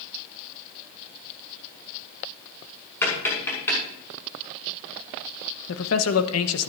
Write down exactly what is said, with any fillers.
The professor looked anxiously